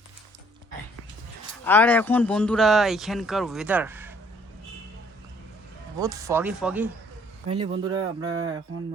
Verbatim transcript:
আর এখন বন্ধুরা এইখানকার ওয়েদার বহুত ফগি ফগি ফাইনালি বন্ধুরা আমরা এখন